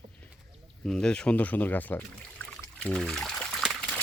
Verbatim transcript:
হুম সুন্দর সুন্দর গাছ লাগে হুম